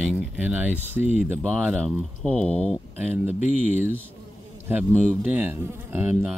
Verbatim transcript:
and I see the bottom hole and the bees have moved in. I'm not